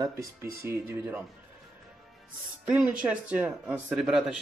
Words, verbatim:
Надпись пи си ди ви ди ром. С тыльной части, с ребра, точнее,